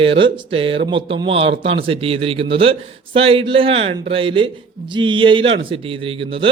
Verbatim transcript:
Stair stair മൊത്തം വാർത്താണ് set ചെയ്തിരിക്കുന്നത്. സൈഡിൽ ഹാൻഡ് റെയിൽ ജി ഐയിലാണ് സെറ്റ് ചെയ്തിരിക്കുന്നത്.